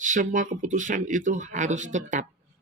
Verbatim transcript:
semua keputusan itu harus tetap